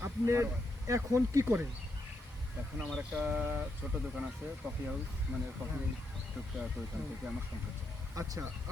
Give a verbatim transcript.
আপনি এখন কি করেন? এখন আমার একটা ছোট দোকান আছে, কফি হাউস, মানে কফি টুকটাক ওইখান থেকে আমার সংসার। আচ্ছা।